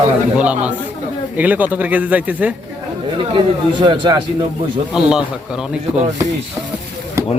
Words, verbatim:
ভোলা মাছ এগুলো কত করে কেজি যাইতেছে? কেজি দুইশো, একশো আশি, নব্বই। আল্লাহু আকবার, অনেক কম।